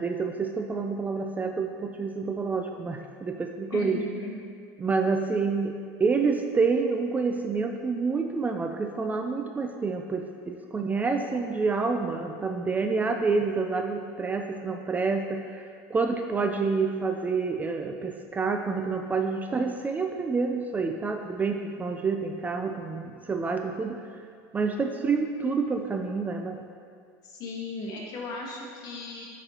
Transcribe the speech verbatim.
eu não sei se estou falando a palavra certa do ponto de vista antropológico, mas depois você me corrige. Mas, assim, eles têm um conhecimento muito maior, porque eles estão lá há muito mais tempo. Eles, eles conhecem de alma, tá, o D N A deles, as áreas que presta, se não presta, quando que pode fazer, uh, pescar, quando que não pode. A gente está recém aprendendo isso aí, tá? Tudo bem, tem tecnologia, tem carro, tem celular, tem tudo, mas a gente está destruindo tudo pelo caminho, né? Sim, é que eu acho que